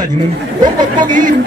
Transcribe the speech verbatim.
꼭 뻑뻑이